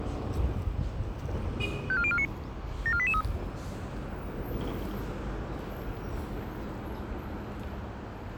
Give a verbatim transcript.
(no speech)